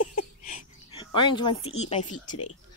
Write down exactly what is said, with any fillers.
Orange wants to eat my feet today.